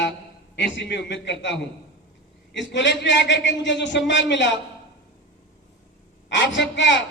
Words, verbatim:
ऐसी मैं उम्मीद करता हूं। इस कॉलेज में आकर के मुझे जो सम्मान मिला, आप सबका